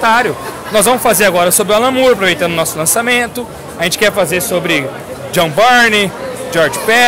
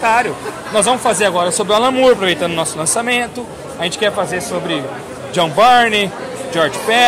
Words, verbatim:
Nós vamos fazer agora sobre o Alan Moore, aproveitando o nosso lançamento. A gente quer fazer sobre John Barney, George Pell.